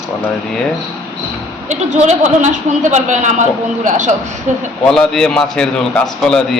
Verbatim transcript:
কলা দিয়ে একটু জোরে বলো না, শুনতে পারবে না আমার বন্ধুরা সব। কলা দিয়ে মাছের ঝোল, কাঁচকলা দিয়ে।